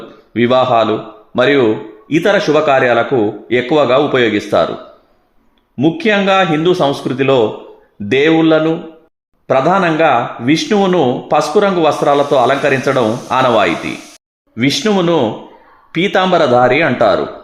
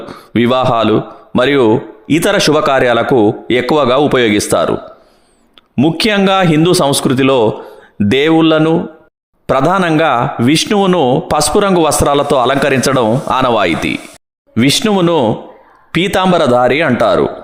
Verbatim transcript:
వివాహాలు మరియు ఇతర శుభకార్యాలకు ఎక్కువగా ఉపయోగిస్తారు. ముఖ్యంగా హిందూ సంస్కృతిలో దేవుళ్లను, ప్రధానంగా విష్ణువును పసుపు రంగు వస్త్రాలతో అలంకరించడం ఆనవాయితీ. విష్ణువును పీతాంబరధారి అంటారు.